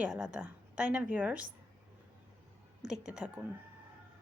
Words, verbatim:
আলাদা, তাই না ভিউয়ার্স? দেখতে থাকুন।